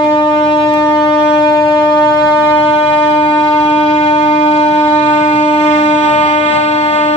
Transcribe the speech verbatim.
(no speech)